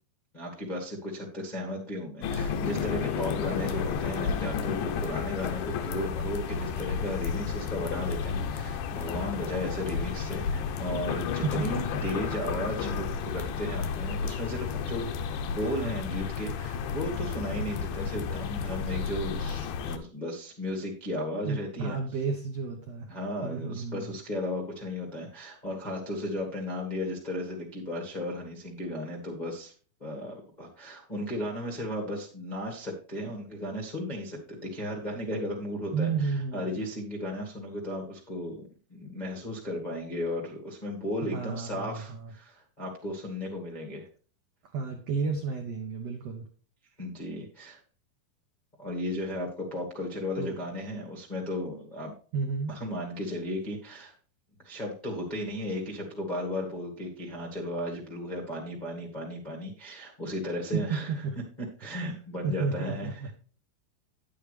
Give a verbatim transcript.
मैं आपकी बात से कुछ हद तक सहमत भी हूँ मैं। जिस तरह के पॉप गाने जो होते हैं या फिर जो पुराने गाने को तोड़-मरोड़ के जिस तरह का रीमिक्स उसका बना देते हैं, भगवान बचाए ऐसे रीमिक्स से। और जितनी तेज़ आवाज़ वो रखते हैं अपने उसमें सिर्फ जो बोल हैं गीत के, वो तो सुनाई नहीं देते, सिर्फ हम हम एक जो बस म्यूज़िक की आवाज़ रहती है। हाँ, बेस जो होता है। हाँ, उस बस हुँ, उसके अलावा कुछ नहीं होता है। और ख़ास तौर से जो आपने नाम लिया जिस तरह से विक्की बादशाह और हनी सिंह के गाने, तो बस अ, उनके गानों में सिर्फ आप बस नाच सकते हैं, उनके गाने सुन नहीं सकते। देखिए हर गाने का एक अलग मूड होता हुँ, है। हुँ, हुँ। अरिजीत सिंह के गाने आप सुनोगे तो आप उसको महसूस कर पाएँगे और उसमें बोल एकदम हाँ, हाँ, साफ हाँ। आपको सुनने को मिलेंगे। हाँ, क्लियर सुनाई देंगे, बिल्कुल। जी। और ये जो है आपका पॉप कल्चर वाले तो जो गाने हैं उसमें तो आप हुँ, हुँ। मान के चलिए कि शब्द तो होते ही नहीं है, एक ही शब्द को बार-बार बोल के कि हाँ, चलो आज ब्लू है पानी, पानी, पानी, पानी, उसी तरह से बन जाता है।